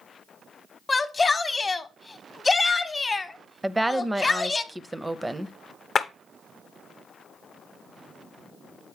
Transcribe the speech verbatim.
We'll kill you! Get out here! I batted we'll my eyes you. to keep them open.